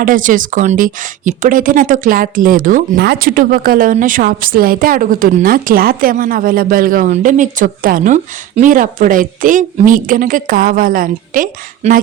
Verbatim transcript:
Order చేసుకోండి. ఇప్పుడైతే నాతో క్లాత్ లేదు, నా చుట్టుపక్కల ఉన్న షాప్స్ లో అయితే అడుగుతున్నా, క్లాత్ ఏమైనా అవైలబుల్ గా ఉంటే మీకు చెప్తాను. మీరు అప్పుడైతే మీకు గనక కావాలంటే నాకు